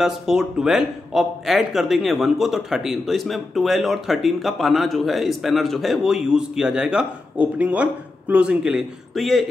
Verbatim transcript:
Plus four twelve और add कर देंगे वन को तो थर्टीन। तो इसमें ट्वेल्व और थर्टीन का पाना जो है स्पैनर जो है वो यूज किया जाएगा ओपनिंग और क्लोजिंग के लिए। तो ये